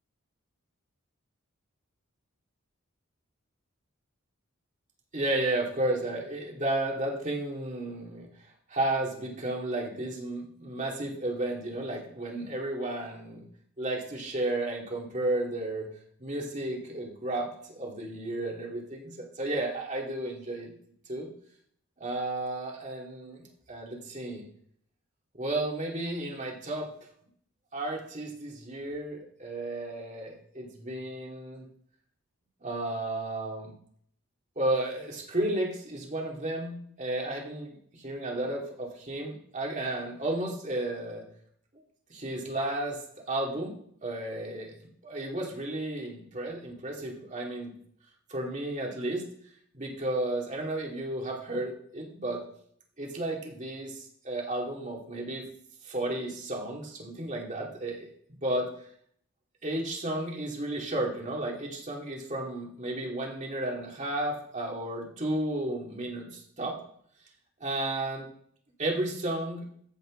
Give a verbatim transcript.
Yeah, yeah, of course. Uh, it, that that thing has become like this m- massive event, you know, like when everyone likes to share and compare their music uh, grabbed of the year and everything. So, so yeah, I, I do enjoy it too. Uh, and uh, let's see. Well, maybe in my top artist this year, uh, it's been. Um, Well, Skrillex is one of them. Uh, I've been hearing a lot of, of him, uh, and almost uh, his last album. Uh, it was really impre- impressive. I mean, for me at least, because I don't know if you have heard it, but it's like this uh, album of maybe forty songs, something like that. Uh, but each song is really short, you know, like each song is from maybe one minute and a half uh, or two minutes top, and every song